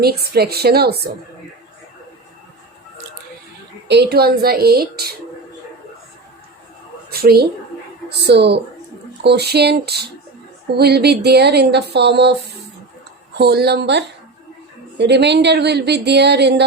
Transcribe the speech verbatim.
mixed fraction also. eight ones are eight, three. So quotient will be there in the form of whole number. Remainder will be there in the